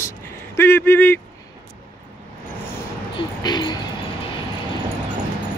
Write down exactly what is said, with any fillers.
Beep, beep, beep, beep.